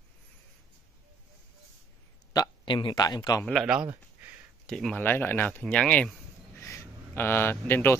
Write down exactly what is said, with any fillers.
Đó, em hiện tại em còn mấy loại đó thôi. Chị mà lấy loại nào thì nhắn em. uh, Dendro